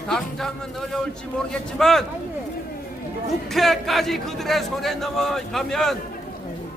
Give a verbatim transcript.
당장은 어려울지 모르겠지만 국회까지 그들의 손에 넘어가면